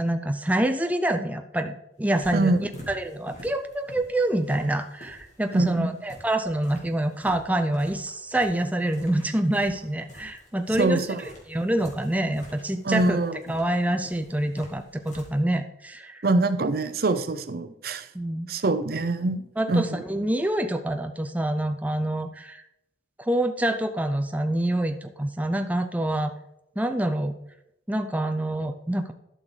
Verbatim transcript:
なんかさえずりだよね、やっぱり。癒される、癒されるのは。ピューピューピューピューみたいな。やっぱそのね、カラスの鳴き声のカーカーには一切癒される気持ちもないしね。まあ、鳥の種類によるのかね。やっぱちっちゃくって可愛らしい鳥とかってことかね。まあなんかね、そうそうそう。うん、そうね。あとさ、に匂いとかだとさ、なんかあの、紅茶とかのさ、匂いとかさ、なんかあとは、なんだろう、なんかあの、なんか